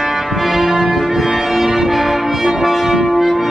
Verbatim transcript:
(no speech)